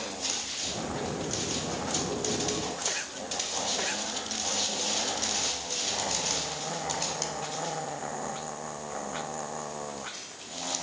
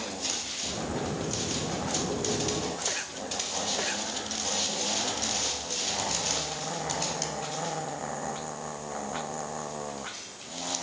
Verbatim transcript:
(no speech)